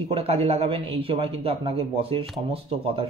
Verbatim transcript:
কি করে কাজে লাগাবেন এই সময় কিন্তু আপনাকে বসের সমস্ত কথা